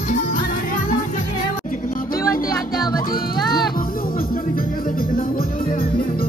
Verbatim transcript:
Bhiwandi अद्यावधी